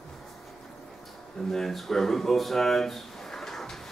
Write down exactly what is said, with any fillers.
And then square root both sides.